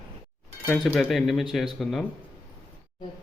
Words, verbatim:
Friends ఇప్పుడైతే ఎండుమిర్చి వేసుకుందాం.